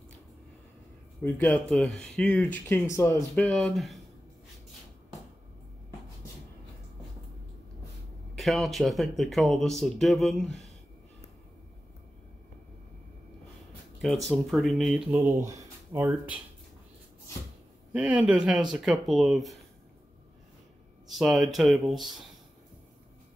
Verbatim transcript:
We've got the huge king-size bed. Couch, I think they call this a divan. Got some pretty neat little art. And it has a couple of side tables.